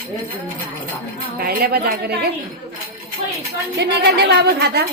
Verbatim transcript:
गायला बा जागरे गे ते निकल दे बाबू खाता